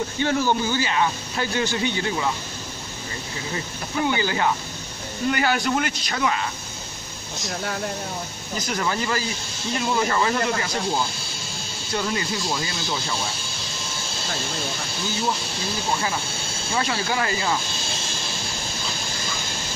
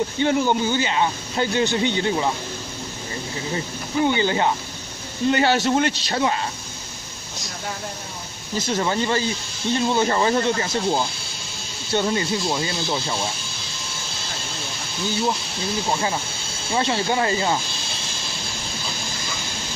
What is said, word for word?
一般路到木头店，它这个是可以一直有了，不用给勒下，勒下是为了切断。来来来，你试试吧，你把一你一撸到下边，它就电磁锅，只要它内存够，它也能到下边。那有没有？你有，你你光看着，你把相机搁那也行。